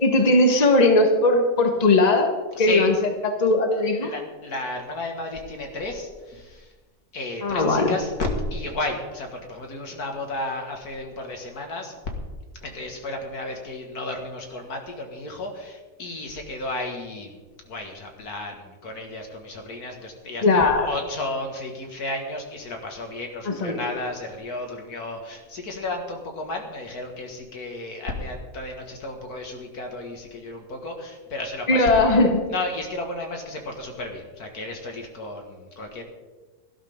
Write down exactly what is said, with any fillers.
¿Y tú tienes sobrinos por, por tu lado que vivan Sí, cerca a tu, a tu hija? la, la hermana de Madrid tiene tres, eh, Ah, tres vale. chicas, y guay, o sea, porque por ejemplo tuvimos una boda hace un par de semanas, entonces fue la primera vez que no dormimos con Mati, con mi hijo, y se quedó ahí guay, o sea, en plan, con ellas, con mis sobrinas, entonces ellas tienen Claro, ocho once y quince años y se lo pasó bien, no sufrió bastante nada, se rió, durmió, sí que se levantó un poco mal, me dijeron que sí que a mitad de noche estaba un poco desubicado y sí que lloró un poco, pero se lo pasó. Claro. No, y es que lo bueno además es que se porta súper bien, o sea, que eres feliz con cualquier.